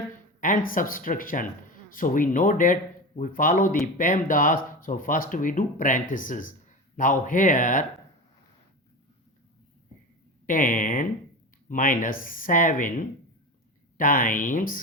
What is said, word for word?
and subtraction. So we know that we follow the PEMDAS. So first we do parenthesis. Now here ten minus seven times